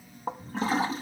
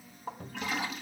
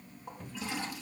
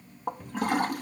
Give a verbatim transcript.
(no speech)